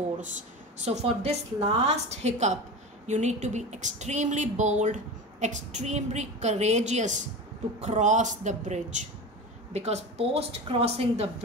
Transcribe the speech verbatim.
force. So for this last hiccup, you need to be extremely bold, extremely courageous to cross the bridge, because post crossing the